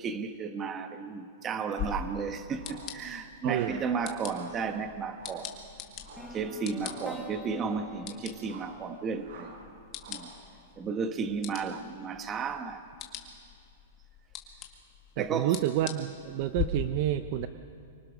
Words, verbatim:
คิงนี่คือมาเป็นเจ้าหลังๆเลยแม็กนี่จะมาก่อนได้แม็กมาก่อนเคฟซีมาก่อนเคฟซีเอามาถึงเคฟซีมาก่อนเพื่อนแต่เบอร์เกอร์คิงนี่มาหลังมาช้ามากแต่ก็รู้สึกว่าเบอร์เกอร์คิงนี่คุณ